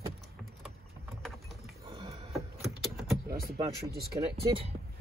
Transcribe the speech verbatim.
So that's the battery disconnected.